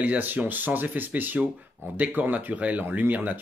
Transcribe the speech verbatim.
Réalisation sans effets spéciaux, en décor naturel, en lumière naturelle.